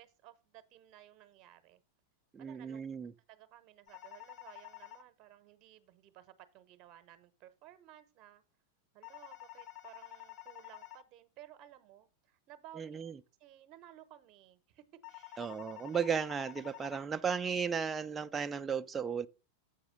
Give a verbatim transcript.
best of the team na yung nangyari. Wala, Mm. nalungkot talaga kami na sabi, "Hala, sayang naman parang hindi ba hindi ba sapat yung ginawa naming performance na hala, bakit parang kulang pa din." Pero alam mo, nabawi Mm. kasi nanalo kami. Oo, kumbaga nga 'di ba parang napanghihinaan lang tayo ng loob sa ut